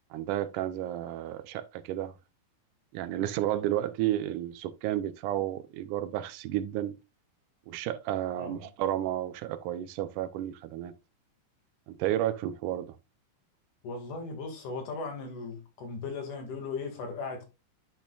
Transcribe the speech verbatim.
عندها كذا شقة كده. يعني لسه لغاية دلوقتي السكان بيدفعوا إيجار بخس جدا، والشقة اه. محترمة وشقة كويسة وفيها كل الخدمات. أنت إيه رأيك في الحوار ده؟ والله بص، هو طبعا القنبله زي ما بيقولوا ايه فرقعت